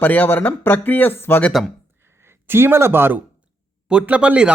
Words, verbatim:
పర్యావరణం ప్రక్రియ స్వాగతం. చీమల బారు. పొట్లపల్లి